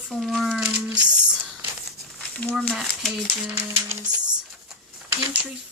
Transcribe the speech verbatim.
forms, more map pages, entry